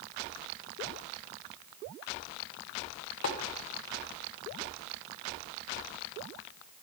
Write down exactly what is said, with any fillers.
(no speech)